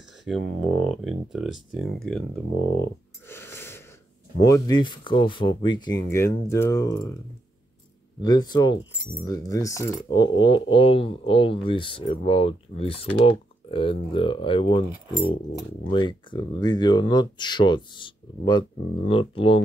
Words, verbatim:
him more interesting and more more difficult for picking, and uh, that's all. This is all, all, all this about this lock, and uh, I want to make a video, not shorts, but not long.